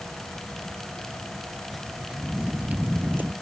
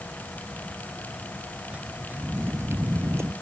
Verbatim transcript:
(no speech)